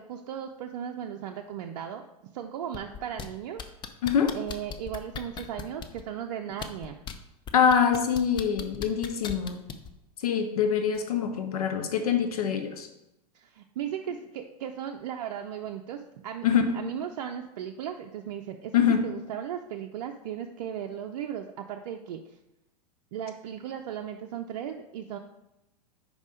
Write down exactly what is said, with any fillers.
justo dos personas me los han recomendado. Son como más para niños. Uh-huh. Eh, igual hace muchos años, que son los de Narnia. Ah, sí, bellísimo. Sí, deberías como compararlos. ¿Qué te han dicho de ellos? Me dicen que, que, que son, la verdad, muy bonitos. A mí, uh-huh. a mí me gustaron las películas, entonces me dicen, es que uh-huh. si te gustaron las películas, tienes que ver los libros. Aparte de que las películas solamente son tres y son